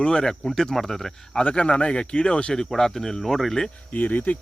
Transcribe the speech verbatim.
ಇಳುವರಿ ಕುಂಠಿತ ಮಾಡ್ತೈತ್ರಿ. ಅದಕ್ಕೆ ನಾನು ಈಗ ಕೀಡೆ ಔಷಧಿ ಕೊಡತ್ತೀನಿ ಇಲ್ಲಿ ನೋಡ್ರಿ. ಇಲ್ಲಿ ಈ ರೀತಿ